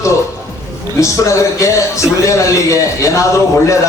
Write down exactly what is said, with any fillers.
ವಿಶ್ವನಗರಕ್ಕೆ ಸುಳ್ಯನಹಳ್ಳಿಗೆ ಏನಾದರೂ ಒಳ್ಳೆಯದ